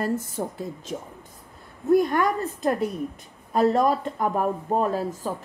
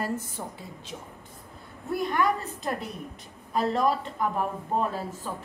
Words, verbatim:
and socket joints. We have studied a lot about ball and socket